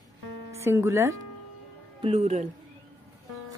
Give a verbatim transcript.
singular, plural.